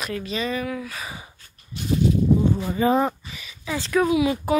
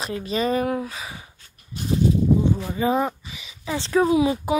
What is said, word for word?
Très bien. Voilà. Est-ce que vous me